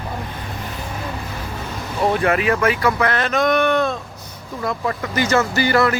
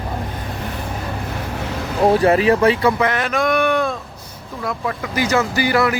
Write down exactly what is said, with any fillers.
ਉਹ ਜਾ ਰਹੀ ਹੈ ਬਾਈ ਕੰਪੈਨ ਧੂਣਾ ਪੱਟਦੀ ਜਾਂਦੀ ਰਾਣੀ